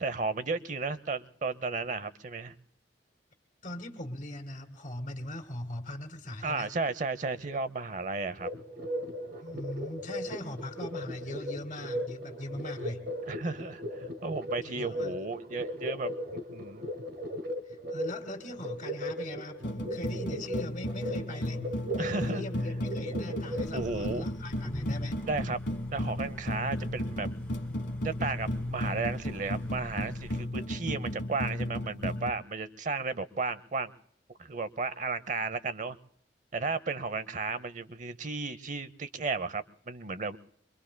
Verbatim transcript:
แต่หอมันเยอะจริงนะตอนตอนตอนนั้นนะครับใช่ไหมตอนที่ผมเรียนนะครับหอหมายถึงว่าหอหอพักนักศึกษาอ่าใช่ไหมใช่ใช่ใช่ที่รอบมหาลัยอะครับ อืมใช่ใช่หอพักรอบมหาลัยเยอะเยอะมากเยอะแบบเยอะมากๆเลย ก็ผมไปทีโอ้โหเยอะมากเยอะเยอะแบบอื้อหือเออแล้วแล้วที่หอการค้าเป็นไงบ้างครับผมเคยได้ยินแต่ชื่อไม่ไม่เคยไปเลยไม่เคยเยี่ยมเลยไม่เคยเห็นหน้าตาเลยสัโอ้โหกคนลองอธิบายฟังหน่อยได้ไหมได้ครับแต่หอการค้าจะเป็นแบบจะต่างกับมหาลัยรังสิตเลยครับมหาลัยรังสิตคือพื้นที่มันจะกว้างใช่ไหมมันแบบว่ามันจะสร้างได้แบบกว้างกว้างคือแบบว่าอลังการแล้วกันเนาะแต่ถ้าเป็นหอการค้ามันจะเป็นพื้นที่ที่ที่แคบอะครับมันเหมือนแบบ